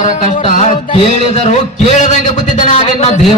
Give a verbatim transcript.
ಕಷ್ಟ ಕೇಳಿದರು ಕೇಳದಂಗೆ ಬುದ್ಧಿದ್ದಾನೆ ಆಗ ದೇವ